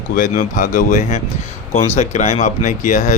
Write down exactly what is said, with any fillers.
Kuwait में भागे हुए हैं? कौन सा क्राइम आपने किया है